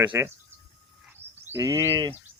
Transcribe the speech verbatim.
છે એ